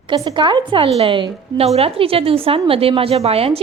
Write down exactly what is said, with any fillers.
कसं काय चाललंय? नवरात्रीच्या दिवसांमध्ये माझ्या बायांची